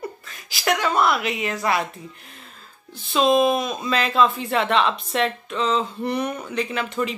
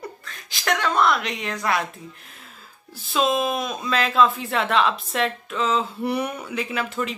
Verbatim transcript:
शर्म आ गई है साथ ही। सो so, मैं काफ़ी ज़्यादा अपसेट हूँ, लेकिन अब थोड़ी